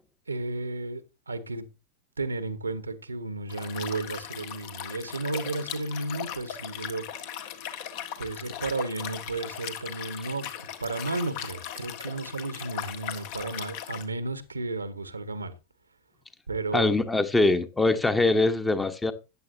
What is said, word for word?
eh, hay que tener en cuenta que uno ya no vuelve a ser el mismo. Eso no vuelve a ser el mismo, pues eso para bien no puede ser como no, para nada no puede ser, no para nada, a menos que algo salga mal. Pero Al, así, o exageres demasiado.